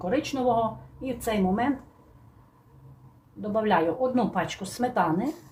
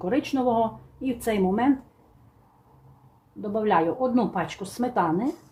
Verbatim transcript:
коричневого. І в цей момент додаю одну пачку сметани.